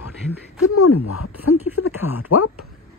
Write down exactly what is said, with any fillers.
Morning. Good morning, Wap. Thank you for the card, Wap.